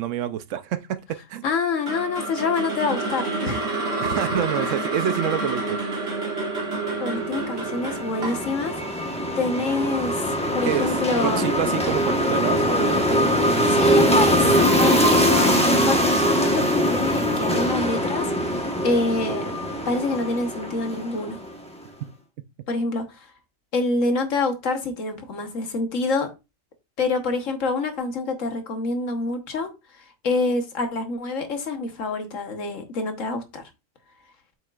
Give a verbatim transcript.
no me iba a gustar. Ah, no, no, se llama No te va a gustar. No, no, ese, ese sí no lo conozco. Bueno, tiene canciones buenísimas. Tenés, por ¿Qué ejemplo... es? Rockcito así como por ejemplo de la basura. Sí, es parecido. En parte que algunas letras eh, parece que no tienen sentido ninguno. Por ejemplo, el de No te va a gustar sí tiene un poco más de sentido, pero por ejemplo, una canción que te recomiendo mucho es A las nueve, esa es mi favorita de, de No te va a gustar.